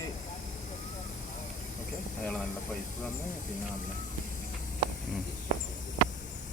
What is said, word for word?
okay, അയാൾ നല്ല പൈസ തന്നെ പിന്നെ നല്ല